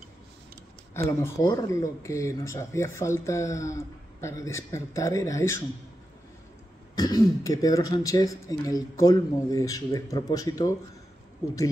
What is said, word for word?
A lo mejor lo que nos hacía falta para despertar era eso, que Pedro Sánchez, en el colmo de su despropósito, utilizó